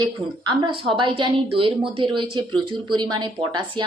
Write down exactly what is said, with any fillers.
দেখুন, আমরা সবাই জানি দইয়ের মধ্যে রয়েছে প্রচুর পরিমাণে পটাশিয়াম।